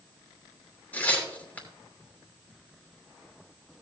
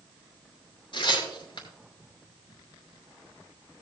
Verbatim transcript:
(no speech)